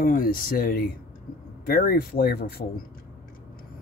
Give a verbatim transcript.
Acidity, very flavorful.